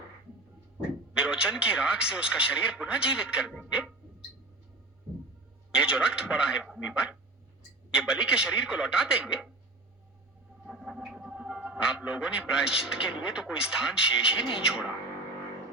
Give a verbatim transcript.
विरोचन की राख से उसका शरीर पुनः जीवित कर देंगे। ये जो रक्त पड़ा है भूमि पर, ये बलि के शरीर को लौटा देंगे। आप लोगों ने प्रायश्चित के लिए तो कोई स्थान शेष ही नहीं छोड़ा।